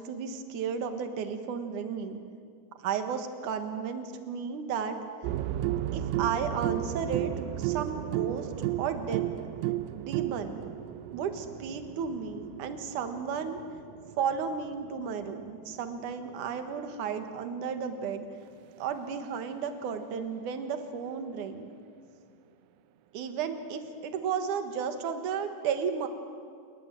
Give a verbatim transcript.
to be scared of the telephone ringing. I was convinced me that if I answer it, some ghost or death demon would speak to me and someone follow me into my room. Sometimes I would hide under the bed or behind a curtain when the phone rang, even if it was a just of the telemarketer